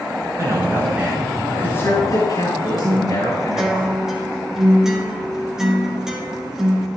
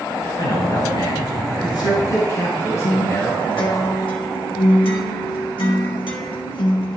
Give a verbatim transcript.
Serve the captain.